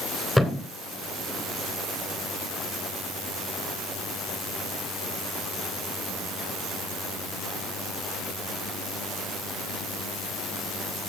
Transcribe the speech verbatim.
(no speech)